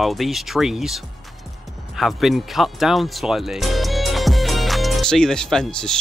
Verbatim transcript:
Oh, these trees have been cut down slightly. See, this fence is